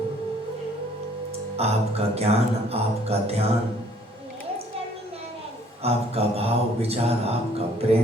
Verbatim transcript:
आपका ज्ञान, आपका ध्यान, आपका भाव विचार, आपका प्रेम